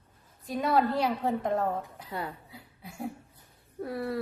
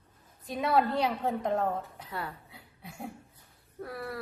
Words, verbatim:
สินอนเฮียงเพิ่นตลอดค่ะ